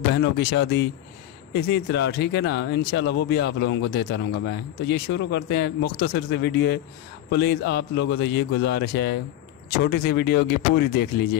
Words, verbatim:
बहनों की शादी, इसी तरह, ठीक है ना। इंशाल्लाह वो भी आप लोगों को देता रहूँगा मैं। तो ये शुरू करते हैं, मुख्तसर से वीडियो है। प्लीज़ आप लोगों से ये गुजारिश है, छोटी सी वीडियो की पूरी देख लीजिए।